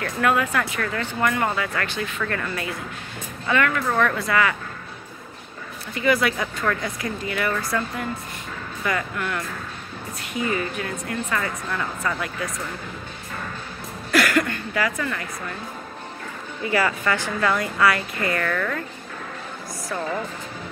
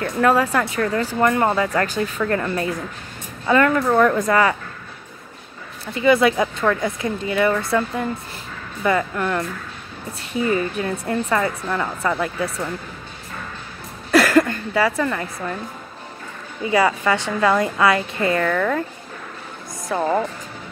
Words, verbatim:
No, that's not true. There's one mall that's actually friggin' amazing. I don't remember where it was at. I think it was like up toward Escondido or something. But um, it's huge and it's inside. It's not outside like this one. That's a nice one. We got Fashion Valley Eye Care. Salt.